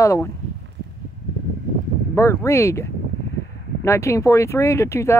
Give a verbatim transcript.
Other one. Bert Reed, nineteen forty-three to two thousand.